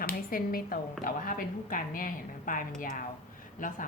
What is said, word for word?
ทำให้เส้นไม่ตรงแต่ว่าถ้าเป็นผู้กันเนี่ยเห็นไหมปลายมันยาวเราสา